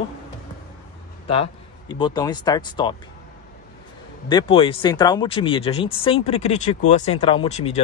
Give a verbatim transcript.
tá? E botão Start Stop. Depois, central multimídia. A gente sempre criticou a central multimídia